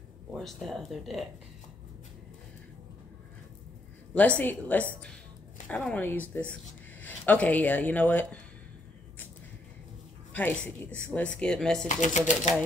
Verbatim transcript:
Where's that other deck? Let's see. Let's. I don't want to use this. Okay, yeah. You know what? Pisces. Let's get messages of advice.